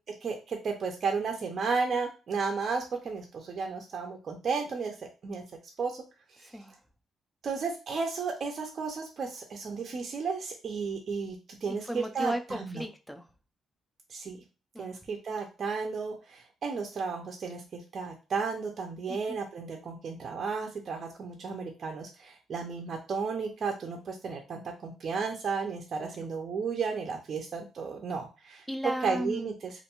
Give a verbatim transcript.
eh, que, que te puedes quedar una semana, nada más, porque mi esposo ya no estaba muy contento, mi ex, mi ex esposo. Sí. Entonces, eso, esas cosas, pues, eh, son difíciles y, y tú Y tienes fue que irte motivo de adaptando. conflicto. Sí, tienes Mm, que irte adaptando. En los trabajos tienes que irte adaptando también, ujú, aprender con quién trabajas. Si trabajas con muchos americanos, la misma tónica. Tú no puedes tener tanta confianza, ni estar claro. haciendo bulla, ni la fiesta en todo. No, Y porque hay la, mm, límites.